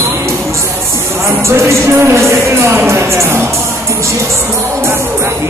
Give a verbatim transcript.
I'm pretty sure they're getting on right now.